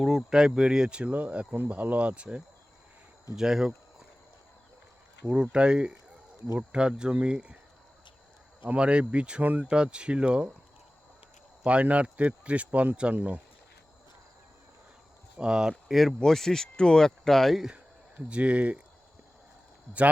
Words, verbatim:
পুরোটাই বেরিয়েছিল, এখন ভালো আছে। যাই হোক, পুরোটাই ভুট্টার জমি। আমার এই বিছনটা ছিল পায়নার তেত্রিশ পঞ্চান্ন, আর এর বৈশিষ্ট্য একটাই যে